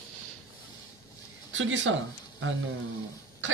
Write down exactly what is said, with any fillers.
次さ、あの